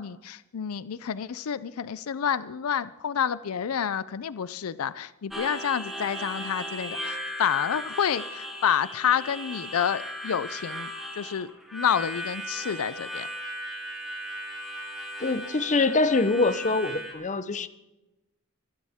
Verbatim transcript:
你你你肯定是你肯定是乱乱碰到了别人啊，肯定不是的，你不要这样子栽赃他之类的，反而会把他跟你的友情就是闹了一根刺在这边。对，就是但是如果说我的朋友就是